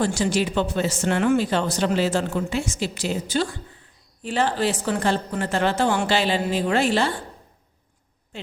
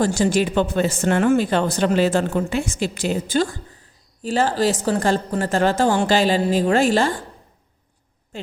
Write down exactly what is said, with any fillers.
కొంచెం జీడిపప్పు వేస్తున్నాను, మీకు అవసరం లేదనుకుంటే స్కిప్ చేయొచ్చు. ఇలా వేసుకొని కలుపుకున్న తర్వాత వంకాయలన్నీ కూడా ఇలా